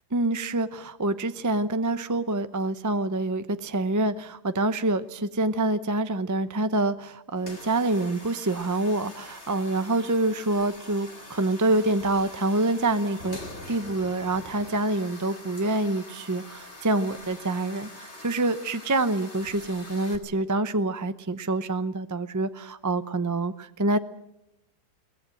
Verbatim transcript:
嗯，是。我之前跟他说过，呃，像我的有一个前任，我当时有去见他的家长，但是他的，呃，家里人不喜欢我。嗯，然后就是说就可能都有点到谈婚论嫁那个地步了，然后他家里人都不愿意去见我的家人。就是是这样的一个事情，我跟他说，其实当时我还挺受伤的，导致，呃，可能跟他